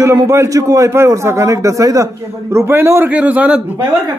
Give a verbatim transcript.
mobile Chico wifi और सा connect है सही था रुपए न और के रोजाना